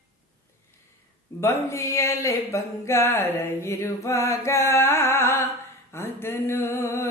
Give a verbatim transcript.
ಬಳ್ಳಿಯಲೆ ಬಂಗಾರ ಇರುವಾಗ ಅದನ್ನು